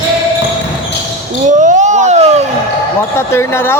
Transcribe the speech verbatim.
Wow! What a turnaround!